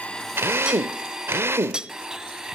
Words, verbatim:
(no speech)